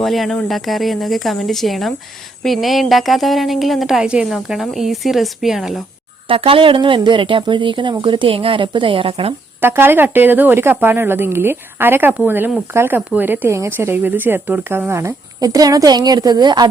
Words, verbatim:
പോലെയാണ് ഉണ്ടാക്കാറ് എന്നൊക്കെ കമൻറ്റ് ചെയ്യണം. പിന്നെ ഉണ്ടാക്കാത്തവരാണെങ്കിൽ ഒന്ന് ട്രൈ ചെയ്ത് നോക്കണം. ഈസി റെസിപ്പിയാണല്ലോ. തക്കാളി കിടന്ന് വെന്ത് വരട്ടെ. അപ്പോഴത്തേക്കും നമുക്കൊരു തേങ്ങ അരപ്പ് തയ്യാറാക്കണം. തക്കാളി കട്ട് ചെയ്തത് ഒരു കപ്പാണ് ഉള്ളതെങ്കിൽ അര കപ്പ് മുതൽ മുക്കാൽ കപ്പ് വരെ തേങ്ങ ചിരകിയത് ചേർത്ത് കൊടുക്കാവുന്നതാണ്. എത്രയാണോ തേങ്ങ എടുത്തത്